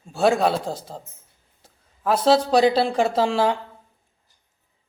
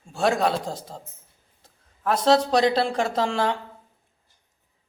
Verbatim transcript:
भर घालत असतात. असंच पर्यटन करताना